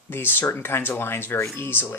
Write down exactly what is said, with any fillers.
these certain kinds of lines very easily.